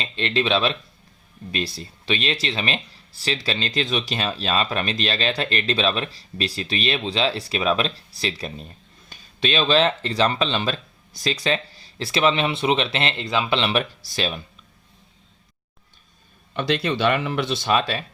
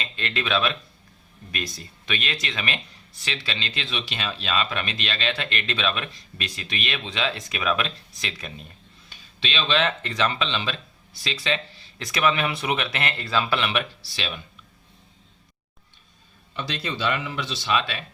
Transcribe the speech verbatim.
A D बराबर B C. तो ये चीज़ हमें सिद्ध करनी थी, जो कि यहाँ पर हमें दिया गया था ए डी बराबर बी सी। तो ये भुजा इसके बराबर सिद्ध करनी है। तो ये हो गया एग्जाम्पल नंबर सिक्स है। इसके बाद में हम शुरू करते हैं एग्जाम्पल नंबर सेवन। अब देखिए उदाहरण नंबर जो सात है